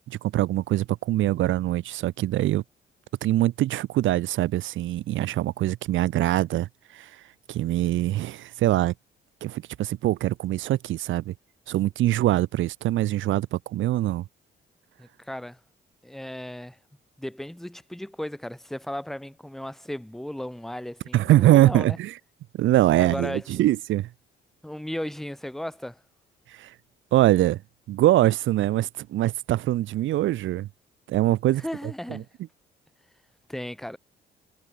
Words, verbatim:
de comprar alguma coisa pra comer agora à noite. Só que daí eu, eu tenho muita dificuldade, sabe, assim, em achar uma coisa que me agrada, que me, sei lá, que eu fique tipo assim, pô, eu quero comer isso aqui, sabe? Sou muito enjoado pra isso. Tu é mais enjoado pra comer ou não? Cara, é... depende do tipo de coisa, cara. Se você falar pra mim comer uma cebola, um alho assim, talvez não, né? Não, é, aí é Agora, ti- difícil. um miojinho, você gosta? Olha, gosto, né? Mas, tu- mas tu tá falando de miojo? É uma coisa que você gosta. Tem, cara.